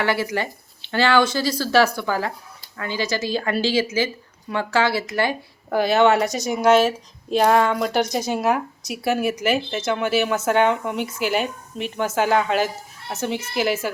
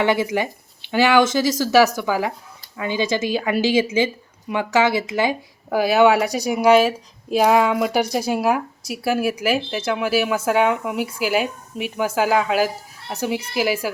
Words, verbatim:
पाला घेतला आहे आणि हा औषधीसुद्धा असतो पाला. आणि त्याच्यात ही अंडी घेतलेत, मका घेतला आहे, या वालाच्या शेंगा आहेत, या मटरच्या शेंगा, चिकन घेतलं आहे, त्याच्यामध्ये मसाला मिक्स केला आहे, मीठ मसाला हळद असं मिक्स केलं आहे सगळं.